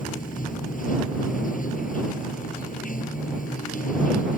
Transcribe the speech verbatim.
(no speech)